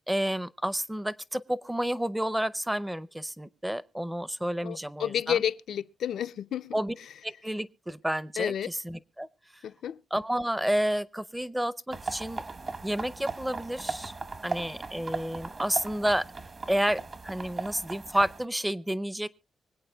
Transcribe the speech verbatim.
Emm, aslında kitap okumayı hobi olarak saymıyorum kesinlikle. Onu O söylemeyeceğim o o bir yüzden. gereklilik değil mi? O bir gerekliliktir bence Evet. kesinlikle. Hı hı. Ama, eee, kafayı dağıtmak için yemek yapılabilir. Hani, eee, aslında eğer, hani, nasıl diyeyim, farklı bir şey deneyecek